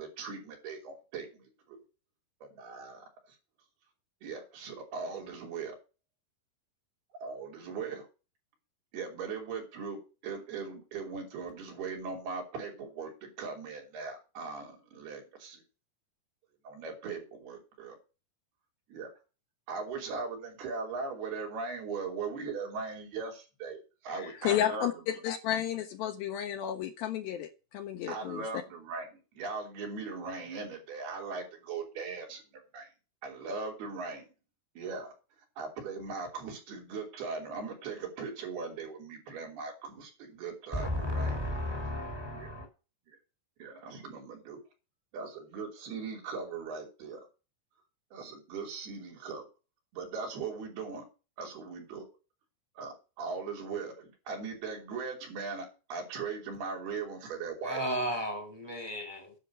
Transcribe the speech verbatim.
the treatment they gonna take me through for my eyes. Yeah, so all is well. All is well. Yeah, but it went through. It it it went through. I'm just waiting on my paperwork to come in now. Uh, legacy. Waiting on that paperwork, girl. Yeah. I wish I was in Carolina where that rain was. Where we had rain yesterday. I would. Can I y'all come get this rain? It's supposed to be raining all week. Come and get it. Come and get it, I please. love the rain. Y'all give me the rain any day. I like to go dance in the rain. I love the rain. Yeah. I play my acoustic guitar. In the, I'm gonna take a picture one day with me playing my acoustic guitar in the rain. Yeah, yeah, yeah. That's what I'm gonna do. That's a good C D cover right there. That's a good C D cover. But that's what we're doing. That's what we're doing. Uh, all is well. I need that Gretsch, man. I, I traded my red one for that white one. Oh man.